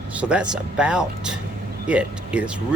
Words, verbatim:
So that's about it. It is really